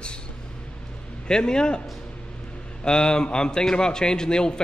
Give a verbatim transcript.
Hit me up. Um, I'm thinking about changing the old